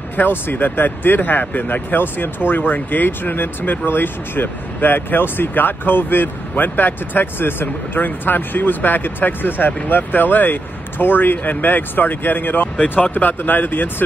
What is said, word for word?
Kelsey, that that did happen, that Kelsey and Tori were engaged in an intimate relationship, that Kelsey got COVID, went back to Texas, and during the time she was back at Texas, having left L A, Tori and Meg started getting it on. They talked about the night of the incident